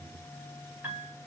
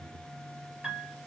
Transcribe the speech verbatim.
(no speech)